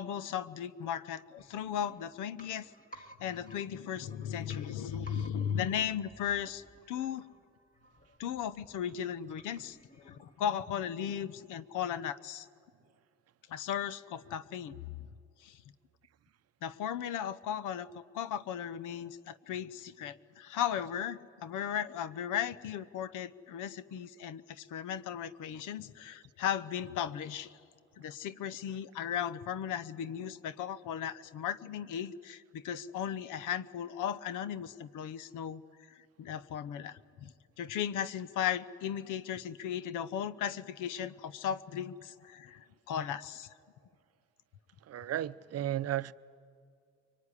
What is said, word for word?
global soft drink market throughout the twentieth and the twenty-first centuries. The name refers to two of its original ingredients, Coca-Cola leaves and cola nuts, a source of caffeine. The formula of Coca-Cola Coca-Cola remains a trade secret. However, a, vari- a variety of reported recipes and experimental recreations have been published. The secrecy around the formula has been used by Coca-Cola as a marketing aid because only a handful of anonymous employees know the formula. The drink has inspired imitators and created a whole classification of soft drinks, colas. All right, and uh,